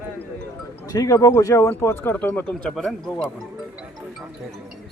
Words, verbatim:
ठीक आहे, बघू जेवण पोच करतोय मग तुमच्यापर्यंत, बघू आपण.